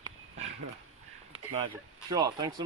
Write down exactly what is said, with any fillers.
Magic. Sure, thanks so much.